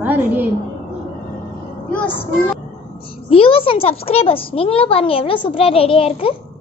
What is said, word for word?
Viewers and subscribers நீங்களும் பாருங்க எவ்வளோ சூப்பராக ரெடியாக இருக்குது.